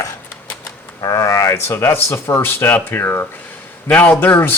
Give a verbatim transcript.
All right, so that's the first step here. Now there's